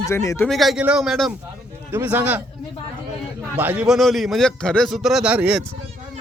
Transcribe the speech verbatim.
तुम्ही काय केलं हो मॅडम, तुम्ही सांगा. भाजी बनवली म्हणजे खरे सूत्रधार हेच.